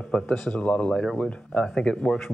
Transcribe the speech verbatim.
but this is a lot of lighter wood. I think it works